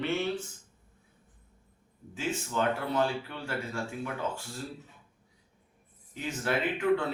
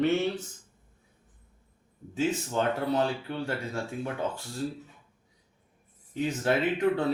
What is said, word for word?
means this water molecule, that is nothing but oxygen, is ready to donate